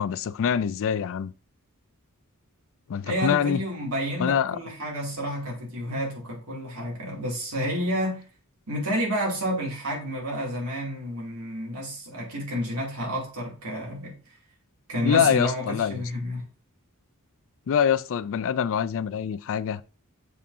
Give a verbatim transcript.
ما بس اقنعني ازاي يا عم؟ ما انت هي اقنعني. الفيديو ما مبين لك انا. كل حاجة الصراحة، كفيديوهات وككل حاجة، بس هي متهيألي بقى بسبب الحجم بقى زمان، والناس أكيد كان جيناتها أكتر ك... لا كالناس يا اللي هم اسطى، لا يا اسطى، مغشين. لا يا اسطى، البني ادم لو عايز يعمل اي حاجه